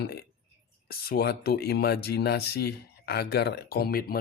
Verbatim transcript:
suatu imajinasi agar komitmen